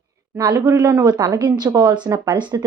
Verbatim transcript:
నలుగురిలో నువ్వు తలగించుకోవాల్సిన పరిస్థితి